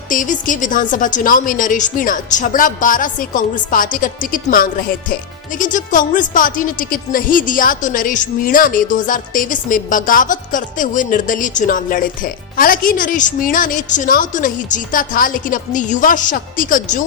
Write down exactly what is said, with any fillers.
तेईस के विधानसभा चुनाव में नरेश मीणा छबड़ा बारह से कांग्रेस पार्टी का टिकट मांग रहे थे, लेकिन जब कांग्रेस पार्टी ने टिकट नहीं दिया तो नरेश मीणा ने दो हज़ार तेईस में बगावत करते हुए निर्दलीय चुनाव लड़े थे। हालांकि नरेश मीणा ने चुनाव तो नहीं जीता था, लेकिन अपनी युवा शक्ति का जोश